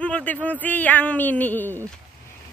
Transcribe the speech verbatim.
Multifungsi yang mini.